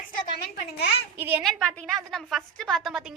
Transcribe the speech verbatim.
Next comment பண்ணுங்க. இது என்னன்னு பாத்தீங்கன்னா வந்து நம்ம ஃபர்ஸ்ட் பார்த்தோம் பாத்தீங்க